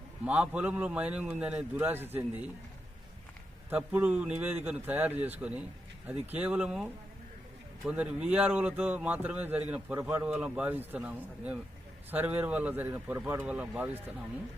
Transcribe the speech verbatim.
మా పొలంలో మైనింగ్ ఉందనే దురాశ చెంది తప్పుడు నివేదికను తయారు చేసుకొని అది కేవలము కొందరు వీఆర్ఓలతో మాత్రమే జరిగిన పొరపాటు వల్ల భావిస్తున్నాము. మేము సర్వేర్ వల్ల జరిగిన పొరపాటు వల్ల భావిస్తున్నాము.